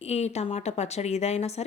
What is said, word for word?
ఈ టమాటా పచ్చడి ఇదైనా సరే